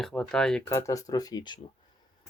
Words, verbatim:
Не вистачає катастрофічно.